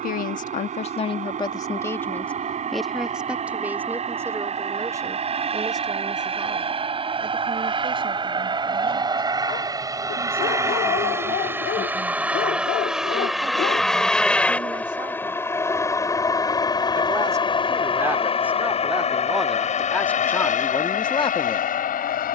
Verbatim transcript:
experienced on first learning her brother's engagement made her expect to raise no considerable emotion in Mister and Missus Allen at the communication of the wonderful news. Missus Allen did not like it, continued her father, and of course it was Missus Truman and Shelby. At last Peter Rabbit stopped laughing long enough to ask Johnny what he was laughing at.